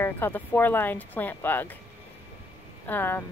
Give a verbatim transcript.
called the four-lined plant bug. Um,